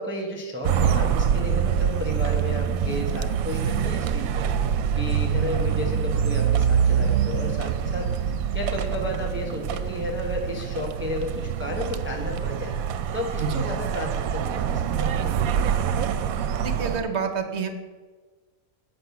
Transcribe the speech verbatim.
आपका ये जो शौक है ना, इसके लिए मतलब परिवार में आपके साथ कोई ऐसी कि है ना कोई जैसे कभी कोई आपके साथ चला जाता है और साथ ही साथ क्या कभी-कभार आप ये सोचते हैं कि है ना अगर इस शौक के लिए अगर कुछ कार्य को टालना पड़ जाए, तो आप जी। कितना ज़्यादा साथ देते हैं अपने साथ? देखिए, अगर बात आती है